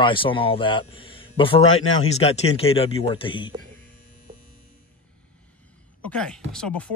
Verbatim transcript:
price on all that. But for right now, he's got ten K W worth of heat. Okay, so before